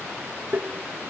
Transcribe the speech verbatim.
(no speech)